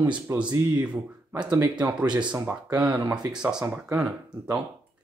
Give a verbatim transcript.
explosivo, mas também que tem uma projeção bacana, uma fixação bacana. Então